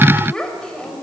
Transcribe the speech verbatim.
Okay